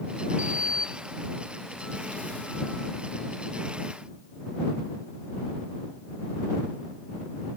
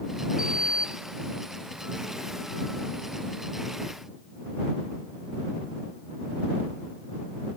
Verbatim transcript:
(no speech)